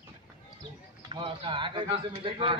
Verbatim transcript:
हाँ, आटे से मुझे